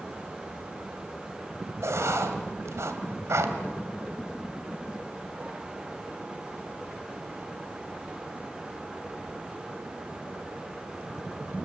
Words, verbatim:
(no speech)